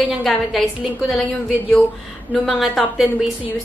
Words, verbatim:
Kanyang gamit guys, link ko na lang yung video ng mga top ten ways to use